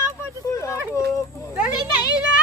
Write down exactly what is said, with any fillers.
Apa itu? Dari nak ina.